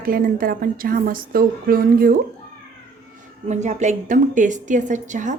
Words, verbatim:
टाकल्यानंतर आपण चहा मस्त उकळून घेऊ, म्हणजे आपला एकदम टेस्टी असा चहा